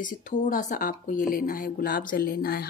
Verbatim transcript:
जैसे थोड़ा सा आपको ये लेना है, गुलाब जल लेना है